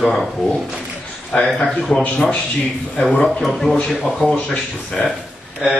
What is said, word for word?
roku. Takich łączności w Europie odbyło się około sześciuset.